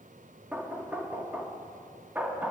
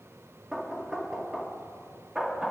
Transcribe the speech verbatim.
(no speech)